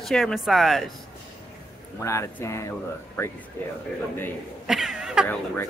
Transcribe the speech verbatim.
Chair massage. One out of ten, it was a breaking scale. It was a million.